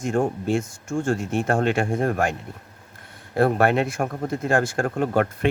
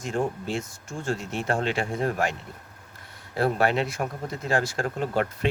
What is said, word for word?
zero base two যদি দিই তাহলে এটা হয়ে যাবে বাইনারি, এবং বাইনারি সংখ্যা পদ্ধতির আবিষ্কারক হলো গডফ্রে